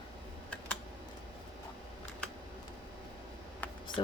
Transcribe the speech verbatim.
So